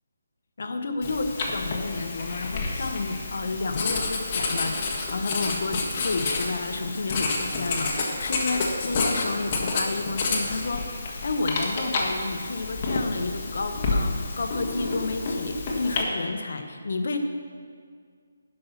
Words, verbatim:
然后这不就等了一年多吗？然后上呃两个月之前吧，然后他跟我说自己失败了，什么今年没时间了，是因为今年朋友给我发了一封信，他说，哎，我年终回来，你是一个这样的一个高嗯高科技多媒体艺术人才，你为